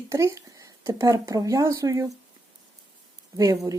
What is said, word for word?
Три. Тепер пров'язую виворіт.